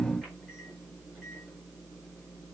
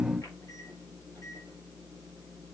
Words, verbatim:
(no speech)